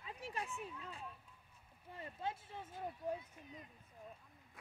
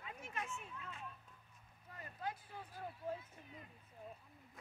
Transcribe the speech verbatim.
I think I see no. But a bunch of those little boys can move it, so I'm gonna